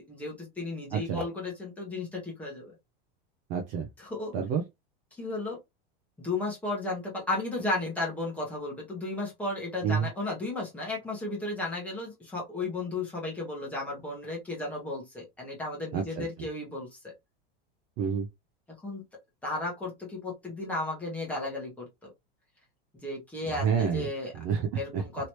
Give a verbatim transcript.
যেহেতু তিনি নিজেই আচ্ছা। কল করেছেন তো জিনিসটা ঠিক হয়ে যাবে। আচ্ছা, তো তারপর? কি হলো? দুই মাস পর জানতে পা আমি কিন্তু জানি তার বোন কথা বলবে। তো দুই মাস পর এটা হুম। জানা ও না দুই মাস না এক মাসের ভিতরে জানা গেল স ওই বন্ধু সবাইকে বলল যে আমার বোনরে কে যেন বলছে। অ্যান্ড এটা আমাদের আচ্ছা, নিজেদের আচ্ছা। কেউই বলছে। হু, হু। এখন তা তারা করত কি প্রত্যেকদিন আমাকে নিয়ে গালাগালি করত। যে কে আছে হ্যাঁ। যে আ এরকম কথা